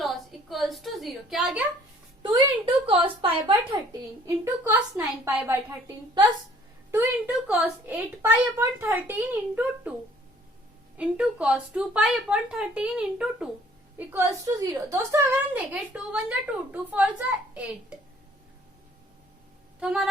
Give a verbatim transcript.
Loss equals to zero. क्या आ गया, two into cos pi by thirteen into cos nine pi by thirteen plus two into cos eight pi upon thirteen into two into cos two pi upon thirteen into two equals to zero. दोस्तों अगर हम देखें to one जा to, to four जा eight, तो हमारा